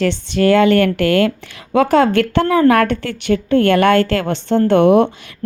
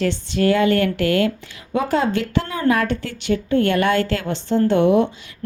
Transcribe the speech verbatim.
test చేయాలి అంటే ఒక విత్తనం నాటితే చెట్టు ఎలా అయితే వస్తుందో